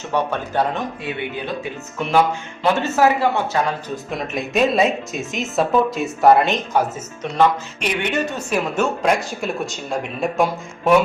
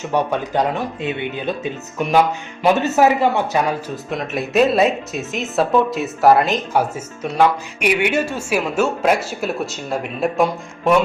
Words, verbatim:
శుభ ఫలితాలను ఈ వీడియోలో తెలుసుకుందాం. మొదటిసారిగా మా ఛానల్ చూస్తున్నట్లయితే లైక్ చేసి సపోర్ట్ చేస్తారని ఆశిస్తున్నాం. ఈ వీడియో చూసే ముందు ప్రేక్షకులకు చిన్న విన్నపం.